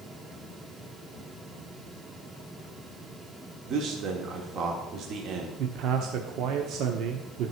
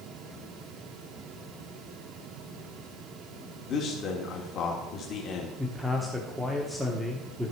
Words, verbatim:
This, then, I thought, was the end. We passed a quiet Sunday with